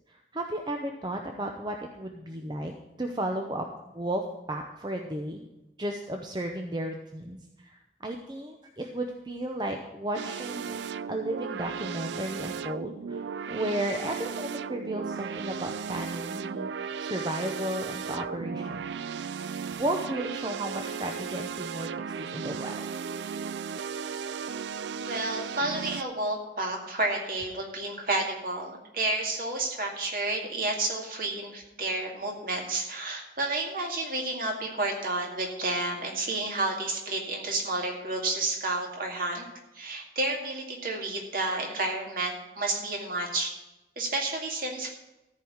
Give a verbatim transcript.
Have you ever thought about what it would be like to follow a wolf pack for a day, just observing their routines? I think it would feel like watching a living documentary unfold, where every moment reveals something about family, survival, and cooperation. Wolves really show how much strategy and teamwork exists in the wild. Well, following a wolf pack for a day will be incredible. They're so structured, yet so free in their movements. Well, I imagine waking up before dawn with them and seeing how they split into smaller groups to scout or hunt. Their ability to read the environment must be unmatched, especially since